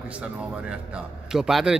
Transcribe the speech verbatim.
questa nuova realtà. Tuo padre